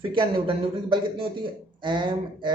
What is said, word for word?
फिर क्या Newton Newton की बल कितनी होती है, एम